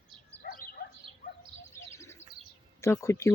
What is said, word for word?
Так хотіла